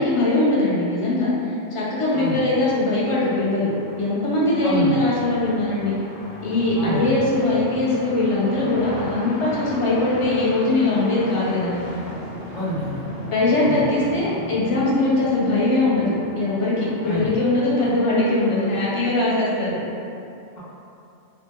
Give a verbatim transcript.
భయం ఉండదండి నిజంగా. చక్కగా హ్మ్. ప్రిపేర్ అయితే అసలు భయపడరు పిల్లలు. ఎంతమంది ధైర్యంగా అవునండి. రాసేవాళ్ళున్నారండి. ఈ అవును. ఐఏఎస్‌లు, ఐపీఎస్‌లు వీళ్ళందరూ గూడా అదంతా చూసి భయపడిపోయి ఈ రోజున ఇలా ఉండేది కాదు గదా! అవునండి. అవును. ప్రెషర్ హ్మ్. తగ్గిస్తే ఎగ్జామ్స్ గురించి అసలు భయమే ఉండదు. ఎవ్వరికీ. ఆ! పిల్లలకి ఉండదు, పెద్దవాళ్ళకి ఉండదు. హ్యాపీగా రాసేస్తారు.